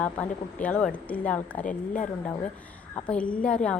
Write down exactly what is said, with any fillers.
പാപ്പാൻ്റെ കുട്ടികളും അടുത്തുള്ള ആൾക്കാരെല്ലാവരും ഉണ്ടാവുക. അപ്പോൾ എല്ലാവരും